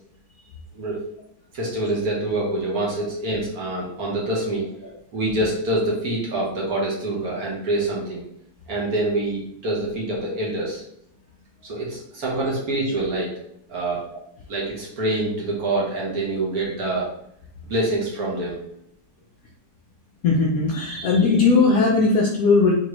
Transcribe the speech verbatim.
r- festival is the Durga Puja. Once it ends on, on the Dasmi, we just touch the feet of the goddess Durga and pray something, and then we touch the feet of the elders. So it's some kind of spiritual, like uh, like it's praying to the god, and then you get the blessings from them. Mhm. And do do you have any festival